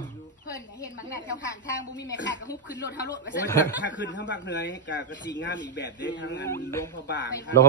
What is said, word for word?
เพิ่นเห็นบางแดดแถวข้างทางบุมีแม่ขาดกระหุบขึ้นรถเฮารถไปซะถ้าขึ้นทางภาคเหนือก็กระจีงามอีกแบบได้ทั้งอันหลวงพระบาง